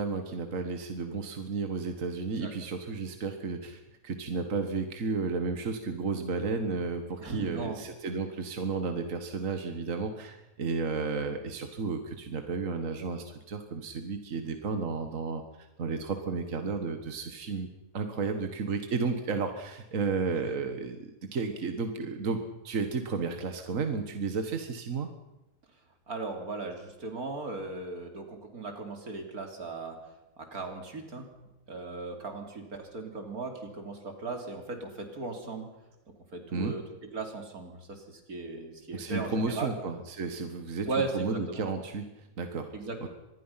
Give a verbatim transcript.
moi qui n'a pas laissé de bons souvenirs aux États-Unis et puis surtout j'espère que que tu n'as pas vécu, heu, la même chose que Grosse Baleine, heu, pour qui, heu, Non. c'était donc le surnom d'un des personnages évidemment et heu et surtout, heu, que tu n'as pas eu un agent instructeur comme celui qui est dépeint dans dans dans les trois premiers quarts d'heure de de ce film incroyable de Kubrick et donc alors, heu, qué qué donc donc tu as été première classe quand même, donc tu les as fait ces six mois? Alors voilà, justement, heu, donc on co on a commencé les classes à à quarante-huit, hein, heu, quarante-huit personnes comme moi qui commencent leur classe et en fait, on fait tout ensemble. Donc on fait tout, Mmh. heu, toutes les classes ensemble. Ça, c'est ce qui est ce qui est Donc c'est fait une en général. promotion quoi? C'est c'est vous vous êtes une Ouais, c'est promo de exactement quarante-huit? D'accord, exact OK.